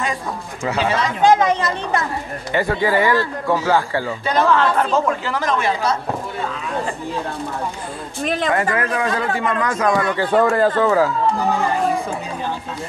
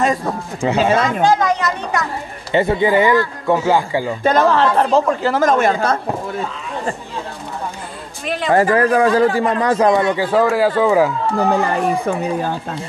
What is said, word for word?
Eso. Me hace daño. Eso quiere él, complázcalo. Te la vas a hartar vos porque yo no me la voy a hartar. Entonces esta va a ser la última masa, va, lo que sobra ya sobra. No me la hizo, mi Dios.